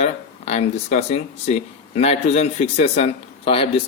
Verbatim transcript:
I am discussing, see, nitrogen fixation. So I have discussed